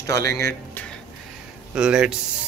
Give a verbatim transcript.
installing it. Let's